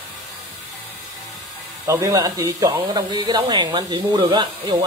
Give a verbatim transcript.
Đầu tiên là anh chị chọn trong cái, cái đống hàng mà anh chị mua được á, ví dụ